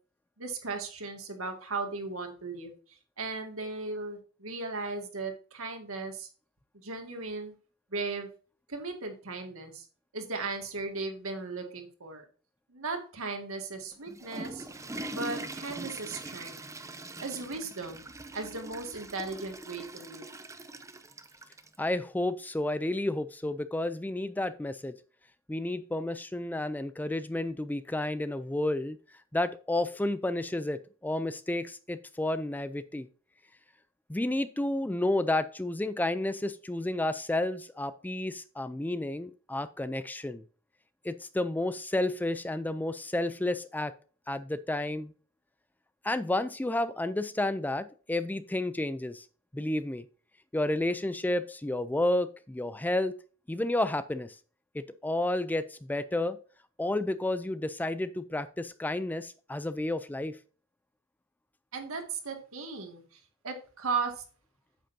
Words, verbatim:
discussions about how they want to live, and they'll realize that kindness, genuine, brave, committed kindness, is the answer they've been looking for. Not kindness as weakness, but kindness as strength, as wisdom, as the most intelligent way to live. I hope so. I really hope so because we need that message. We need permission and encouragement to be kind in a world that often punishes it or mistakes it for naivety. We need to know that choosing kindness is choosing ourselves, our peace, our meaning, our connection. It's the most selfish and the most selfless act at the time. And once you have understand that, everything changes. Believe me. Your relationships, your work, your health, even your happiness, it all gets better all because you decided to practice kindness as a way of life. And that's the thing. It costs